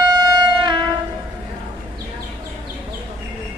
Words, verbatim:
(no speech)